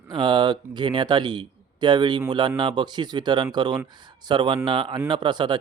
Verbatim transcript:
घेण्यात आली. त्यावेळी मुलांना बक्षीस वितरण करून सर्वांना अन्नप्रसादाची